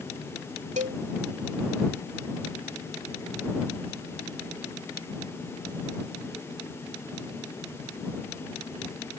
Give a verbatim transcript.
(no speech)